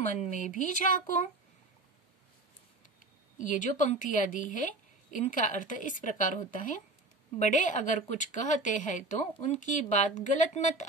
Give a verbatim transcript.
मन में भी झांको। ये जो पंक्तियां दी है इनका अर्थ इस प्रकार होता है, बड़े अगर कुछ कहते हैं तो उनकी बात गलत मत